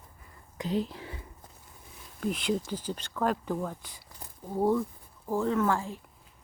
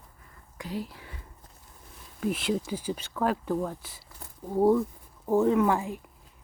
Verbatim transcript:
Okay, be sure to subscribe to watch all all my